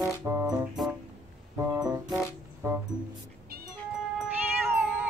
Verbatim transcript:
(no speech)